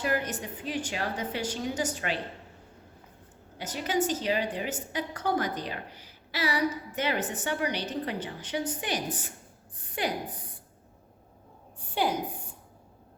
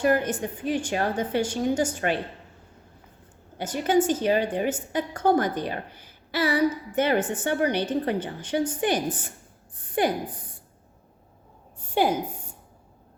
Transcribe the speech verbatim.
is the future of the fishing industry. As you can see here, there is a comma there, and there is a subordinating conjunction since. Since. Since.